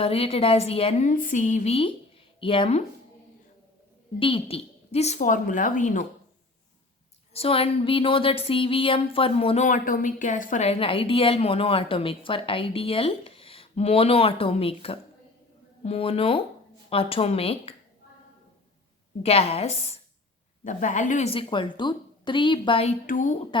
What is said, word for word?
written as N C V M D T. This formula we know. So, and we know that C V M for monoatomic gas, for an ideal monoatomic, for ideal monoatomic, monoatomic gas, the value is equal to three by two